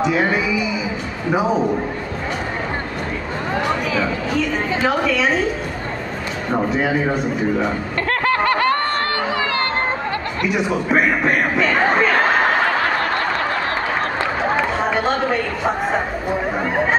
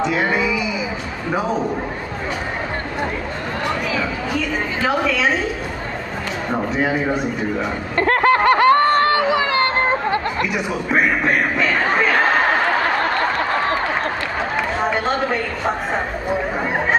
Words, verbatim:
Danny, no. Yeah. You, no, Danny? No, Danny doesn't do that. He just goes bam, bam, bam, bam. God, I love the way you fucks up.